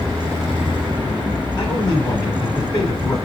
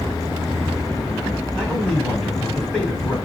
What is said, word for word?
I only wonder how the fate of